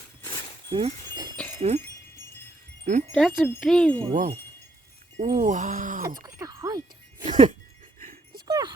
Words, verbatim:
Hmm? Hmm? Hmm? That's a big one. Whoa. Wow. That's quite a height. It's quite a